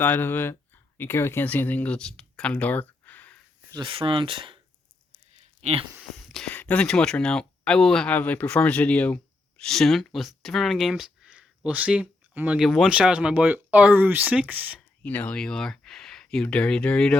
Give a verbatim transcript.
side of it. You really can't see anything because it's kind of dark. There's the front. Eh. Nothing too much right now. I will have a performance video soon with different random games. We'll see. I'm going to give one shout out to my boy R U six. You know who you are. You dirty, dirty dog.